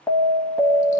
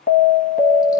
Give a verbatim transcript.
(no speech)